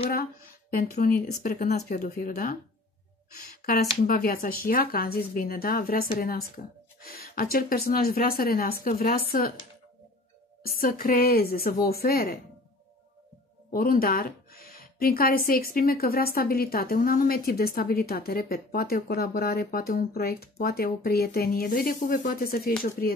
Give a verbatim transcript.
Pentru unii, sper că n-ați pierdut firul, da? Care a schimbat viața și ea, că am zis bine, da? Vrea să renască. Acel personaj vrea să renască, vrea să, să creeze, să vă ofere ori un dar prin care se exprime că vrea stabilitate, un anume tip de stabilitate. Repet, poate o colaborare, poate un proiect, poate o prietenie. Doi de cupe poate să fie și o prietenie.